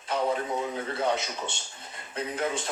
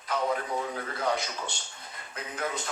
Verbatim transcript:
Hawa rimowolny wygaszu kos.